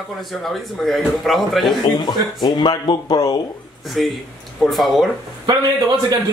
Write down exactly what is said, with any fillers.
Una conexión, avísame que hay que comprar otra ya. Un, un, un MacBook Pro. Sí, por favor. Pero mi gente, once again,